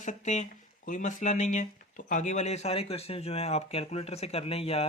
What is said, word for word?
सकते हैं, कोई मसला नहीं है। तो आगे वाले सारे क्वेश्चन जो हैं आप कैलकुलेटर से कर लें या